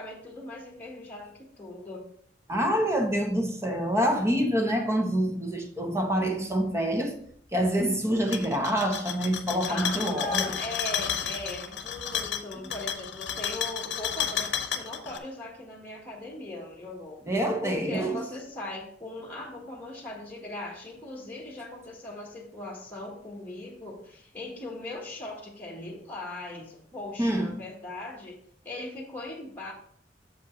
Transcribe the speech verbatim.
é tudo mais enferrujado que tudo. Ah, meu Deus do céu, é horrível, né? Quando os, os, os aparelhos são velhos, que às vezes suja de graxa, né? Eles colocam muito óleo. É, é, muito. Por exemplo, tem um roupa branca que você não pode usar aqui na minha academia, onde eu vou. Meu Porque Deus. você sai com a roupa manchada de graxa. Inclusive, já aconteceu uma situação comigo em que o meu short, que é lilás, roxo, na Hum. verdade, ele ficou embaixo